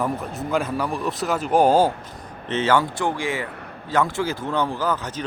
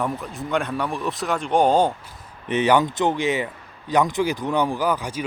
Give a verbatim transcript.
나무 중간에 한 나무가 없어가지고 양쪽에 양쪽에 두 나무가 가지를